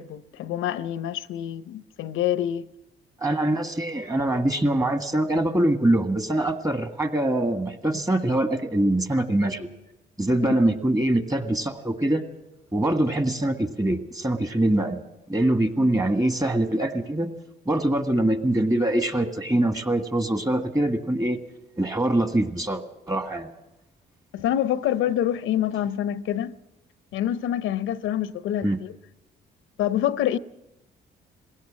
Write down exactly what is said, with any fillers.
تحبه مقلي مشوي سنجاري؟ انا عن نفسي انا ما عنديش نوع معين في السمك، انا باكلهم كلهم، بس انا اكتر حاجه بحبها في السمك اللي هو الأكل السمك المشوي، بالذات بقى لما يكون ايه متبل صح وكده. وبرضه بحب السمك الفيليه، السمك الفيليه المقلي، لانه بيكون يعني ايه سهل في الاكل كده. برضه برضه لما يكون جنبيه بقى ايه شويه طحينه وشويه رز وسلطه كده، بيكون ايه الحوار لطيف بصراحه يعني. بس انا بفكر برضه اروح ايه مطعم سمك كده، لانه السمك يعني حاجه الصراحه مش باكلها كتير. مم. فبفكر ايه